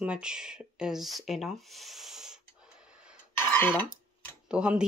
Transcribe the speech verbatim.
much is enough थोड़ा, तो हम